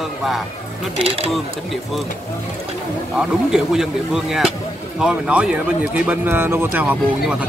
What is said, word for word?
và nó địa phương, tính địa phương. Đó, đúng kiểu của dân địa phương nha. Thôi mình nói vậy đó, nhiều khi bên Novotel họ buồn nhưng mà thật